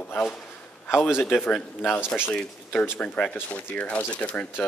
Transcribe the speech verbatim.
How how is it different now, especially third spring practice, fourth year? How is it different uh,